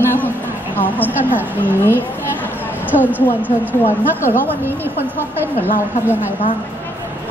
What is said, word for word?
หน้าพร้อมตาอ๋อพร้อมกันแบบนี้เชิญชวนเชิญชวนถ้าเกิดว่าวันนี้มีคนชอบเต้นเหมือนเราทำยังไงบ้าง